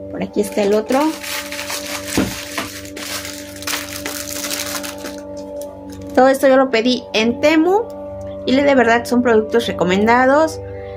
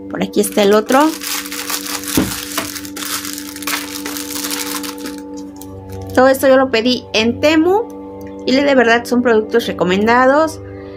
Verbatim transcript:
Por aquí está el otro. Todo esto yo lo pedí en Temu y de verdad son productos recomendados.